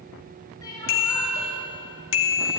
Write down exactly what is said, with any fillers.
(no speech)